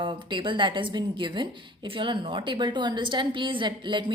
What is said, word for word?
uh, table that has been given. If you all are not able to understand, please let, let me